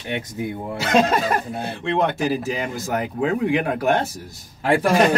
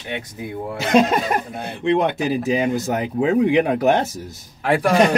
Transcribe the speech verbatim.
X D Y. We walked in and Dan was like, where were we getting our glasses? I thought